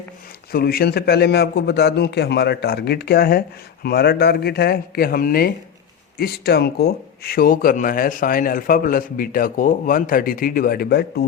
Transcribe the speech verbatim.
Solution से पहले मैं आपको बता दूं कि हमारा टारगेट क्या है। हमारा टारगेट है कि हमने इस टर्म को शो करना है साइन अल्फ़ा प्लस बीटा को one thirty three divided by two